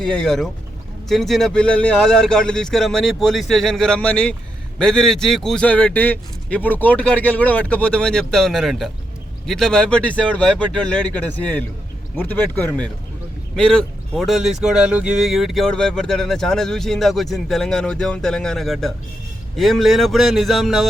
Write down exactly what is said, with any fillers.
గారు చిన్న చిన్న పిల్లల్ని ఆధార్ కార్డులు తీసుకురమ్మని పోలీస్ స్టేషన్కి రమ్మని బెదిరించి కూర్చోబెట్టి ఇప్పుడు కోర్టు కాడికి వెళ్ళి కూడా పట్టుకపోతామని చెప్తా ఉన్నారంట. ఇట్లా భయపెట్టిస్తేవాడు భయపెట్టేవాడు లేడు ఇక్కడ. సిఐలు గుర్తుపెట్టుకోరు మీరు. మీరు ఫోటోలు తీసుకోవడాలు గివి వీటికి ఎవడు భయపడతాడన్న చాలా చూసి ఇందాక వచ్చింది తెలంగాణ ఉద్యమం, తెలంగాణ గడ్డ. ఏం లేనప్పుడే నిజాం నవాబ్